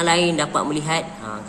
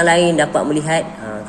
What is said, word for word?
lain dapat melihat uh,